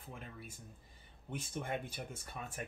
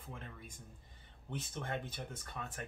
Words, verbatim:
for whatever reason, we still have each other's contact